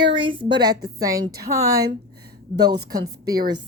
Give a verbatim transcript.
But at the same time, those conspiracies